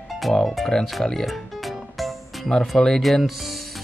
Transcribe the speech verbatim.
Wow, keren sekali ya. Marvel Legends